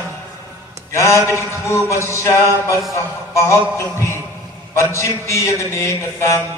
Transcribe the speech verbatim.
Ya kini ku masih siapa bahak tempi bercipti yang ini ketang